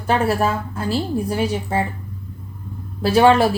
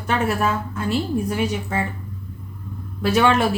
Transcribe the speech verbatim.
చెప్తాడు కదా అని నిజమే చెప్పాడు. బెజవాడలో